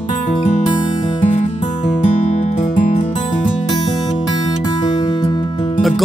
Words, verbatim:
(no speech)